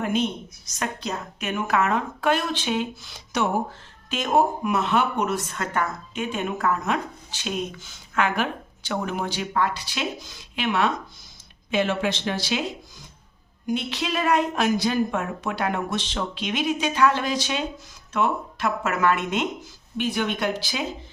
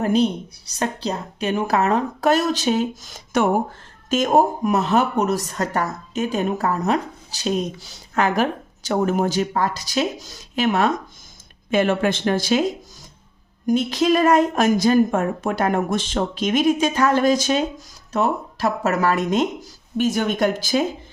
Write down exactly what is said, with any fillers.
બની શક્યા તેનું કારણ કયું છે? તો તેઓ મહાપુરુષ હતા, તે તેનું કારણ છે. આગળ ચૌદમો જે પાઠ છે એમાં પહેલો પ્રશ્ન છે, નિખિલરાય અંજન પર પોતાનો ગુસ્સો કેવી રીતે ઠાલવે છે? તો થપ્પડ મારીને. બીજો વિકલ્પ છે,